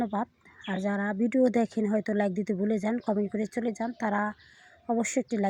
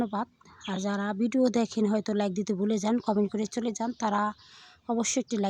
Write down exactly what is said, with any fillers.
ধন্যবাদ। আর যারা ভিডিও দেখেন হয়তো লাইক দিতে ভুলে যান, কমেন্ট করে চলে যান, তারা অবশ্যই একটি লাইক